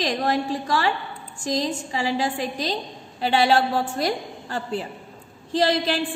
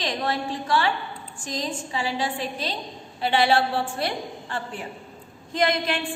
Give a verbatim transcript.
Okay, go and click on change calendar setting. A dialog box will appear. Here you can see